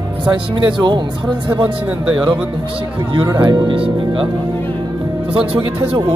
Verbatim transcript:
부산 시민의 종 서른세 번 치는데 여러분 혹시 그 이유를 알고 계십니까? 조선 초기 태조